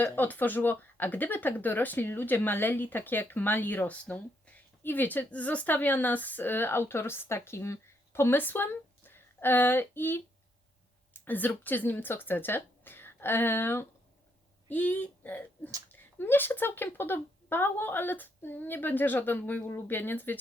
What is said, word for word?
otworzyło, a gdyby tak dorośli ludzie maleli tak jak mali rosną. I wiecie, zostawia nas autor z takim pomysłem i zróbcie z nim co chcecie. I mnie się całkiem podobało, ale to nie będzie żaden mój ulubieniec, wiecie.